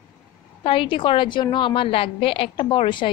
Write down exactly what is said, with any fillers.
কারিটি করার জন্য আমার লাগবে একটা বড় সাইজ